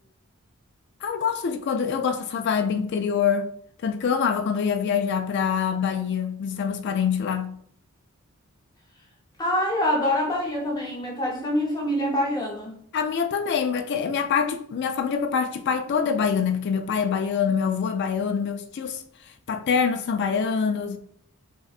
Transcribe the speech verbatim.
Ah, eu gosto de quando eu gosto dessa vibe interior. Tanto que eu amava quando eu ia viajar pra Bahia, visitar meus parentes lá. Ai, eu adoro a Bahia também. Metade da minha família é baiana. A minha também, porque minha parte, minha família por parte de pai toda é baiana, né? Porque meu pai é baiano, meu avô é baiano, meus tios paternos são baianos.